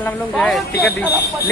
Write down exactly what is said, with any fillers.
हम लोग टिकट